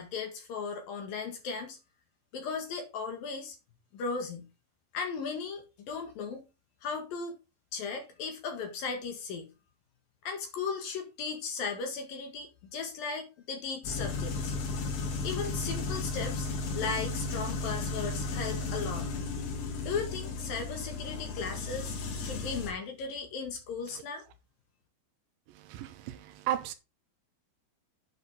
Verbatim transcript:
Targets for online scams because they always browsing and many don't know how to check if a website is safe. And schools should teach cybersecurity just like they teach subjects. Even simple steps like strong passwords help a lot. Do you think cybersecurity classes should be mandatory in schools now?